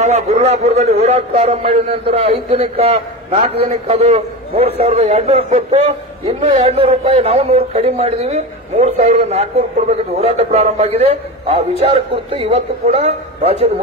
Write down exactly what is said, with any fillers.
ಗುರ್ಲಾಪುರದಲ್ಲಿ ಹೋರಾಟ ಪ್ರಾರಂಭ ಮಾಡಿದ ನಂತರ ಐದು ದಿನಕ್ಕ ನಾಲ್ಕು ದಿನಕ್ಕೆ ಅದು ಮೂರ್ ಸಾವಿರದ ಎರಡ್ನೂರು ಕೊಟ್ಟು ಇನ್ನೂ ಎರಡ್ನೂರು ರೂಪಾಯಿ ನಾವು ನೂರು ಕಡಿಮೆ ಮಾಡಿದೀವಿ, ಮೂರ್ ಸಾವಿರದ ನಾಲ್ಕುನೂರು ಕೊಡಬೇಕಂತ ಹೋರಾಟ ಪ್ರಾರಂಭ ಆಗಿದೆ. ಆ ವಿಚಾರ ಕುರಿತು ಇವತ್ತು ಕೂಡ ರಾಜ್ಯದ